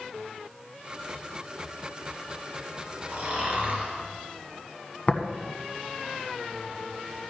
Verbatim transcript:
(no speech)